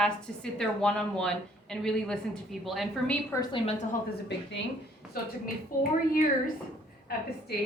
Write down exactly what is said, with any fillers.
asked to sit there one-on-one and really listen to people. And for me personally, mental health is a big thing. So it took me four years at the state